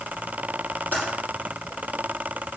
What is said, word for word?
(no speech)